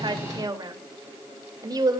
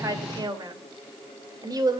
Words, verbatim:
Tied the tail around it. And you will